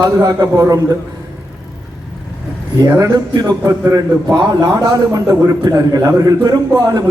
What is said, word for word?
பாதுகாக்க போறோம். இருநூத்தி முப்பத்தி ரெண்டு பா நாடாளுமன்ற உறுப்பினர்கள் அவர்கள் பெரும்பாலும்